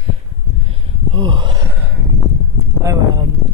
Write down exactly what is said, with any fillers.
Oh, oh um.